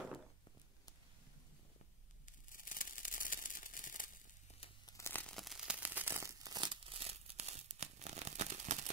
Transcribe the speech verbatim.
(no speech)